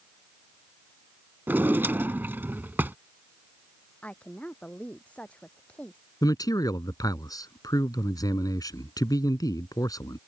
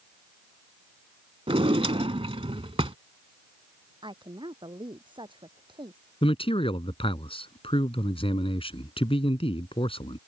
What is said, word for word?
I cannot believe such was the case. The material of the palace proved on examination to be indeed porcelain.